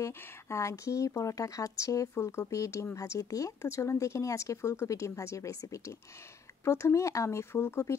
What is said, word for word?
ঘি পরোটা খাচ্ছে ফুলকপি ডিম ভাজি দিয়ে। তো চলুন দেখে নিই আজকে ফুলকপি ডিম ভাজির রেসিপিটি। প্রথমে আমি ফুলকপি